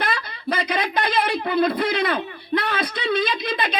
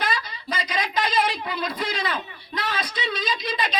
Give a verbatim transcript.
correct ಆಗಿ ಅವ್ರಿಗೆ ಮುಟ್ಸಿದ್ರಿ ನಾವು ನಾವು ಅಷ್ಟು ನಿಯತ್ಲಿಂದ